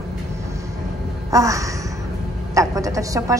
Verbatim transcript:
Ах. Так, вот это все, пожалуйста.